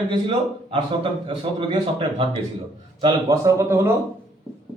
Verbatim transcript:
গেছিল আর সতেরো দিয়ে সবটাই ভাগ গেছিল। তাহলে গসাগু কত হলো